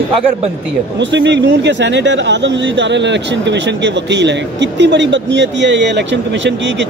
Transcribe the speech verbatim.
अगर बनती है तो। मुस्लिम लीग नून के सेनेटर आजम मजीद इलेक्शन कमीशन के वकील हैं, कितनी बड़ी बदनीयती है ये इलेक्शन कमीशन की कि